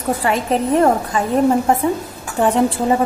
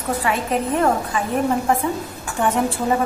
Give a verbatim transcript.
इसको फ्राई करिए और खाइए मनपसंद। तो आज हम छोला